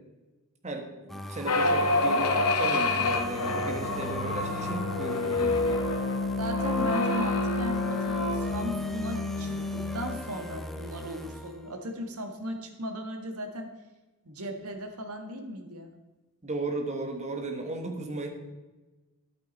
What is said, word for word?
Eh, semplice, zaten matematikten Samsun'a çıktıktan sonra bunlar olursa Atatürk Samsun'a çıkmadan önce zaten cephede falan değil miydi ya? Doğru doğru doğru dedin. on dokuz Mayıs